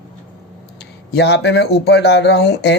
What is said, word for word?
यहाँ पे मैं ऊपर डाल रहा हूँ एन